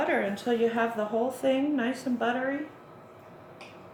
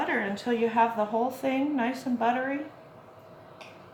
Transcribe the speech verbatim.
butter until you have the whole thing nice and buttery.